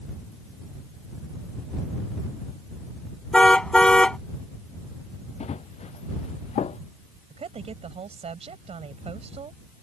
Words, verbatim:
Could they get the whole subject on a postal